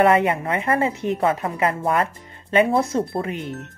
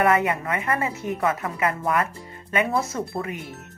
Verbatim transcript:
เวลาอย่างน้อยห้านาทีก่อนทำการวัดและงดสูบบุหรี่